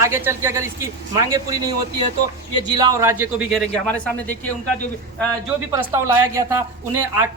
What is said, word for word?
आगे चल के अगर इसकी मांगे पूरी नहीं होती है तो ये जिला और राज्य को भी घेरेंगे। हमारे सामने देखिए उनका जो भी जो भी प्रस्ताव लाया गया था उन्हें